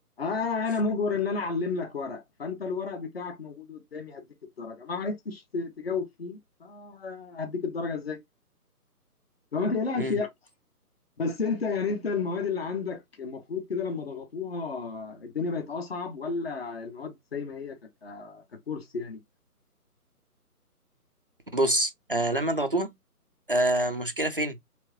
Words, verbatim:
آه أنا مُجبَر إن أنا أعلِّم لك ورق، فأنت الورق بتاعك موجود قدّامي هادّيك الدرجة، ما عرفتش ت تجاوب فيه فهادّيك الدرجة إزاي؟ فما تقلقش إمم. يعني. بس أنت يعني أنت المواد اللي عندك المفروض كده لمّا ضغطوها الدنيا بقت أصعب والّا المواد زي ما هي ك ك كcourse يعني؟ بُص، آآ لمّا ضغطوها آآ المشكلة فين؟